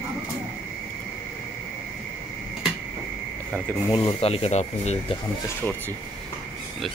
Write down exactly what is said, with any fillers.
এখানকার মূল্য তালিকাটা আপনাদের দেখানোর চেষ্টা করছি।